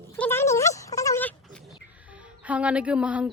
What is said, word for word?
hang ana ke mahang